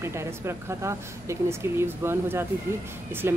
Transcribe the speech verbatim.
terrace पे रखा था लेकिन इसकी लीव्स बर्न हो जाती थी, इसलिए